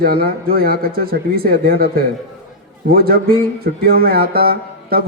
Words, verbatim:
जाना जो यहाँ कक्षा छठवीं से अध्ययनरत है, वो जब भी छुट्टियों में आता तब